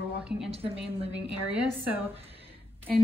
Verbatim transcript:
We're walking into the main living area. So in